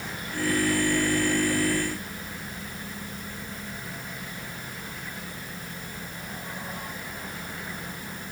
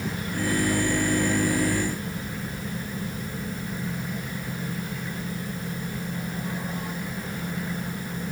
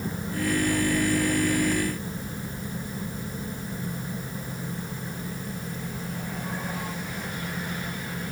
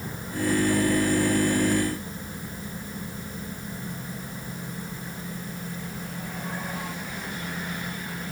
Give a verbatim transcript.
(no speech)